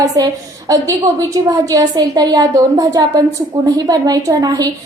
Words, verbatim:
असेल, अगदी गोबीची भाजी असेल तर या दोन भाज्या आपण चुकूनही बनवायच्या नाही.